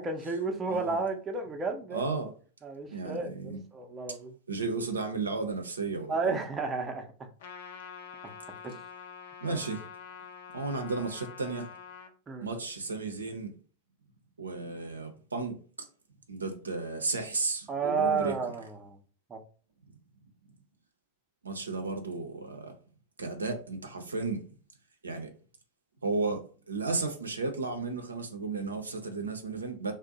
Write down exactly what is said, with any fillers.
كان شيء يوسف هو اللي عمل كده بجد؟ اه انا مش فاهم يعني بس والله العظيم. جاي يقصد اعمل لي عقده نفسيه وبتاع. أيوة. ماشي. هون عندنا ماتشات تانية. أمم. ماتش سامي زين وبانك ضد سحس وبروم بريكر. اه الماتش ده برضو آه، كأداء انت حرفيا يعني هو للأسف مش هيطلع منه خمس نجوم لأن هو في ساتردي نايت مين ايفنت